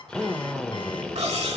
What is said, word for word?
(no speech)